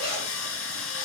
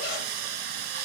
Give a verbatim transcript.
(no speech)